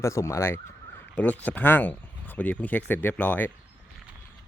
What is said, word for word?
ผสมอะไรเป็นรถสะพังพอดีเพิ่งเช็คเสร็จเรียบร้อย